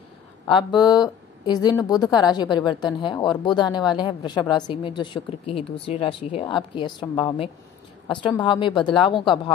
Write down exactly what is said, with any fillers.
अब इस दिन बुध का राशि परिवर्तन है और बुध आने वाले हैं वृषभ राशि में, जो शुक्र की ही दूसरी राशि है, आपकी अष्टम भाव में। अष्टम भाव में बदलावों का भाव